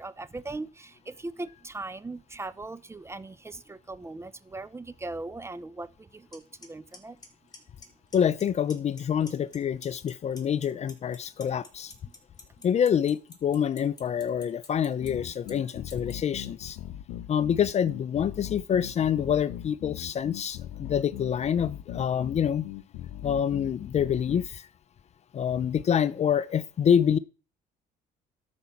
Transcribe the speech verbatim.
of everything. If you could time travel to any historical moments, where would you go and what would you hope to learn from it? Well, I think I would be drawn to the period just before major empires collapsed. Maybe the late Roman Empire or the final years of ancient civilizations. Um, because I'd want to see firsthand whether people sense the decline of, um, you know, um, their belief, um, decline, or if they believe